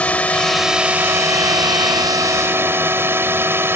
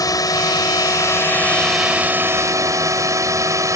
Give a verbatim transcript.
(no speech)